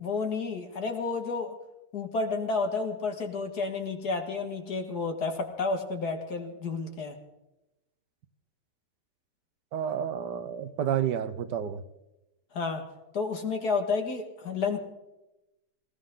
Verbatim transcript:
वो नहीं, अरे वो जो ऊपर डंडा होता है, ऊपर से दो चैने नीचे आती हैं और नीचे एक वो होता है फट्टा, उस पे बैठ के झूलते हैं। आ, पता नहीं यार, होता होगा। हाँ, तो उसमें क्या होता है कि लंच